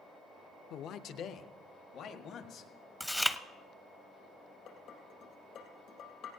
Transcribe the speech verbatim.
Well, why today? Why at once?